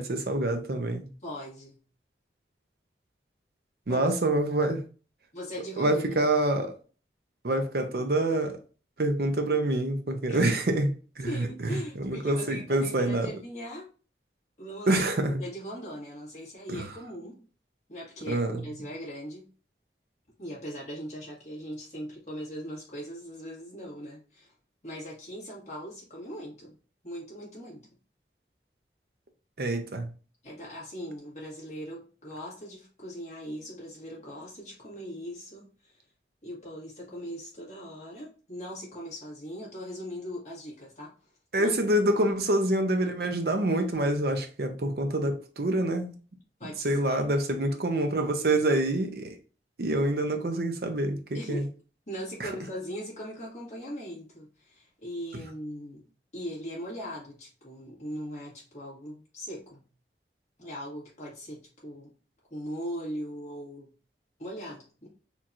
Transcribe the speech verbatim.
ser salgado também. Pode. Nossa, vai, Você vai adivinhou? ficar, vai ficar toda pergunta pra mim, porque Sim, eu não porque você consigo pensar em conseguiu nada. adivinhar. Vamos lá. Você é de Rondônia, eu não sei se aí é comum, né? Porque o Ah, Brasil é grande. E apesar da gente achar que a gente sempre come as mesmas coisas, às vezes não, né? Mas aqui em São Paulo se come muito. Muito, muito, muito. eita. É da- assim, o brasileiro gosta de cozinhar isso, o brasileiro gosta de comer isso, e o paulista come isso toda hora. Não se come sozinho, eu tô resumindo as dicas, tá? Não Esse do, do comer sozinho deveria me ajudar muito, mas eu acho que é por conta da cultura, né? pode Sei lá, ser. deve ser muito comum pra vocês aí e, e eu ainda não consegui saber o que que é. Não se come sozinho, se come com acompanhamento. E, e ele é molhado, tipo, não é tipo algo seco. É algo que pode ser tipo com molho ou molhado.